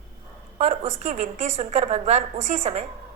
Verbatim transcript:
और उसकी विनती सुनकर भगवान उसी समय